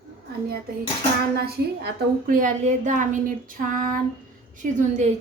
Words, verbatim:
आणि आता ही छान अशी आता उकळी आली आहे, दहा मिनिट छान शिजून द्यायची.